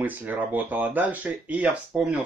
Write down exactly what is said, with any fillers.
мысль работала дальше, и я вспомнил,